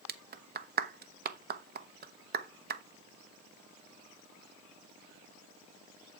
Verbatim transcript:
(no speech)